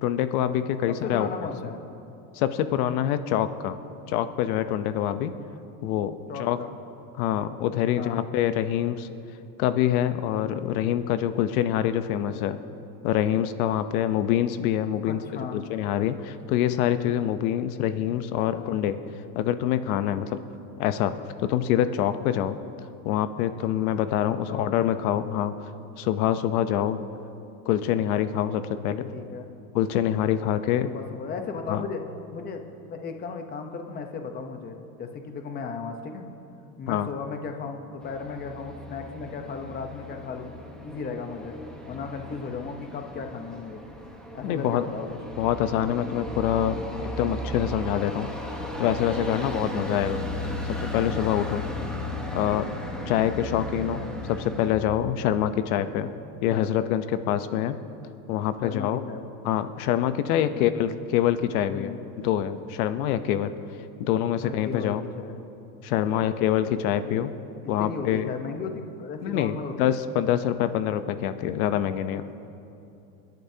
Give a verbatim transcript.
टुंडे कबाबी के कई सारे आउटलेट्स हैं। सबसे पुराना है चौक का, चौक पे जो है टुंडे कबाबी, वो चौक, हाँ उधर ही जहाँ पे रहीम्स का भी है, और रहीम का जो कुलचे निहारी जो फेमस है, रहीम्स का वहाँ पे है, मुबीन्स भी है, मुबीन्स का जो अच्छा। कुलचे निहारी है। तो ये सारी चीज़ें मुबीन्स, रहीम्स और टुंडे, अगर तुम्हें खाना है मतलब ऐसा, तो तुम सीधा चौक पे जाओ। वहाँ पे तुम, मैं बता रहा हूँ, उस ऑर्डर में खाओ। हाँ, सुबह सुबह जाओ, कुलचे निहारी खाओ सबसे पहले। ठीक है। कुलचे निहारी खा के, सुबह सुबह ऐसे बताओ हाँ मुझे मुझे मैं एक काम एक काम करो, तुम ऐसे बताओ मुझे, जैसे कि देखो मैं आया हूँ आज, ठीक है, मैं सुबह हाँ में क्या खाऊं, दोपहर में क्या खाऊं, स्नैक्स में क्या खा लूँ, रात में क्या खा लूँ, इजी रहेगा मुझे, वरना कंफ्यूज हो जाऊंगा कि कब क्या खाना है मुझे। ऐसे नहीं, करके बहुत बताओ बस। बहुत आसान है, मैं तुम्हें पूरा एकदम अच्छे से समझा देता हूँ। वैसे वैसे करना, बहुत मज़ा आएगा। सबसे पहले सुबह उठो, अ, चाय के शौकीन हो, सबसे पहले जाओ शर्मा की चाय पे। ये हज़रतगंज के पास में है, वहाँ पे शर्मा जाओ। की चाय। हाँ, शर्मा की चाय या केवल केवल की चाय भी है, दो है, शर्मा या केवल, दोनों में से अच्छा, कहीं पे केवल जाओ। की चाय। शर्मा या केवल की चाय पियो कितने वहाँ की पे। होती है चाय, महंगी होती है, नहीं ऐसी नहीं, नॉर्मल होती है? दस दस रुपये पंद्रह रुपये की आती है, ज़्यादा महंगी नहीं है।